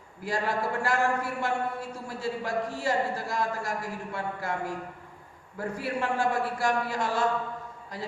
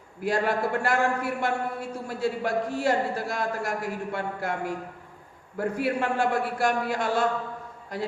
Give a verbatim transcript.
Biarlah kebenaran firman-Mu itu menjadi bagian di tengah-tengah kehidupan kami. Berfirmanlah bagi kami ya Allah, hanya